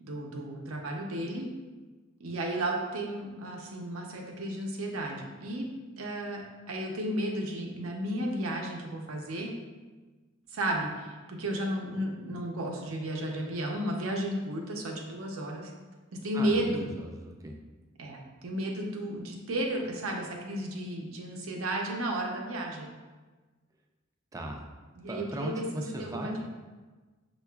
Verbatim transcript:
do do trabalho dele, e aí lá eu tenho, assim, uma certa crise de ansiedade. E, hã, aí eu tenho medo de na minha viagem que eu vou fazer, sabe, porque eu já não não não gosto de viajar de avião, uma viagem curta, só de duas horas, mas tenho Ah, de medo. duas horas, ok. É, tenho medo do de ter, sabe, essa crise de de ansiedade na hora da viagem. Tá. E aí Pra eu pra queria onde ver que se você você tem alguma vai? dica.